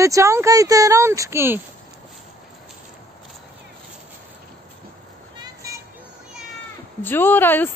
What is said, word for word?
Wyciągaj te rączki. Dziura już.